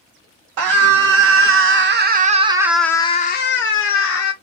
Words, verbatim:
(no speech)